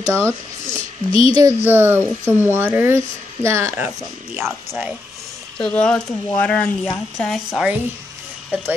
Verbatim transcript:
dog. These are the some waters that are from the outside. So there's lots of water on the outside. Sorry, that's like